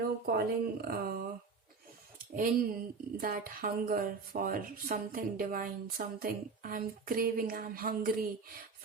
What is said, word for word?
know, calling uh, in that hunger for something divine, something I'm craving, I'm hungry